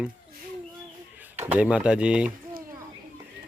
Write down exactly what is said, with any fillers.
જય માતાજી.